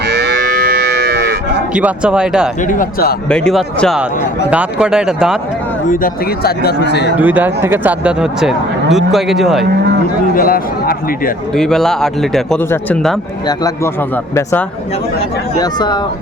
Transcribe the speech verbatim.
কি বাচ্চা ভাই এটা? বেডি বাচ্চা। বেডি বাচ্চা। দাঁত কয়টা এটা? দাঁত দুই দাঁত থেকে চার দাঁত হচ্ছে। দুই দাঁত থেকে চার দাঁত হচ্ছে। দুধ কয় কেজি হয়? দুই বেলা আট লিটার। দুই বেলা আট লিটার। কত চাচ্ছেন দাম? এক লাখ দশ হাজার। বেচা? বেচা